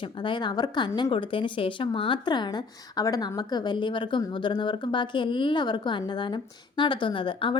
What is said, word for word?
ഇഷ്ടം. അതായത് അവർക്ക് അന്നം കൊടുത്തതിന് ശേഷം മാത്രമാണ് അവിടെ നമുക്ക് വലിയവർക്കും മുതിർന്നവർക്കും ബാക്കി എല്ലാവർക്കും അന്നദാനം നടത്തുന്നത്. അവിടെ